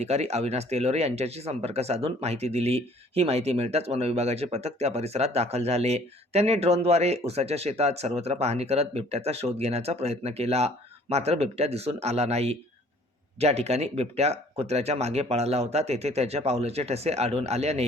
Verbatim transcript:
अधिकारी अविनाश तेलोरे यांच्याशी संपर्क साधून माहिती दिली। ही माहिती मिळताच वन विभागाचे पथक त्या परिसरात दाखल झाले। त्यांनी ड्रोनद्वारे उसाच्या शेतात सर्वत्र पाहणी करत बिबट्याचा शोध घेण्याचा प्रयत्न केला, मात्र बिबट्या दिसून आला नाही। ज्या ठिकाणी बिबट्या कुत्र्याच्या मागे पळाला होता तेथे त्याच्या पावलाचे ठसे आढळून आल्याने